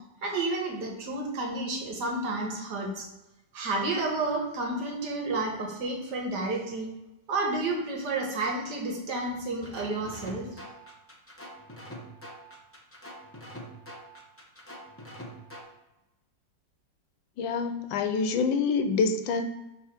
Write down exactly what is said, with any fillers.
And even if the truth condition sometimes hurts, have you ever confronted like a fake friend directly, or do you prefer a silently distancing uh, yourself? Yeah, I usually distance.